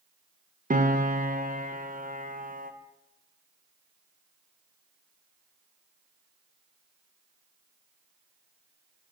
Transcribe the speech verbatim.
(no speech)